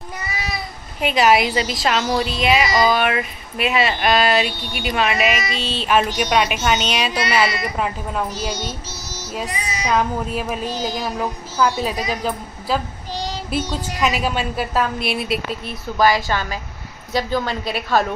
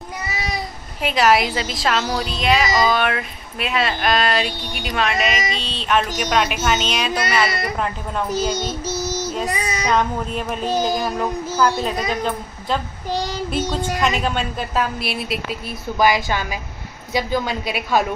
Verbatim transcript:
Hey guys, अभी शाम हो रही है और मेरे रिक्की की डिमांड है कि आलू के पराठे खाने हैं, तो मैं आलू के पराठे बनाऊंगी। अभी यस, शाम हो रही है भले ही, लेकिन हम लोग खा पी लेते। जब जब जब भी कुछ खाने का मन करता, हम ये नहीं देखते कि सुबह है शाम है, जब जो मन करे खा लो।